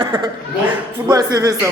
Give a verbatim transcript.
Football C V ça.